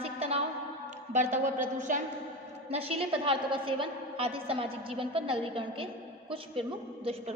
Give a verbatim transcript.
मानसिक तनाव, बढ़ता हुआ प्रदूषण, नशीले पदार्थों का सेवन आदि सामाजिक जीवन पर नगरीकरण के कुछ प्रमुख दुष्प्रभाव